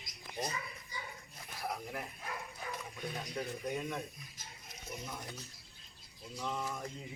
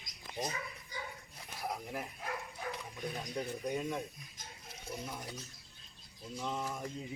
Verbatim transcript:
അങ്ങനെ നമ്മുടെ രണ്ട് ഹൃദയങ്ങൾ ഒന്നായി ഒന്നായി